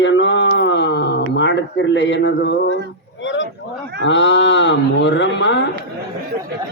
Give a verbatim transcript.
ಏನೋ ಮಾಡುತ್ತಿರ್ಲ ಏನದು ಆ ಮೊಹರಮ್ಮ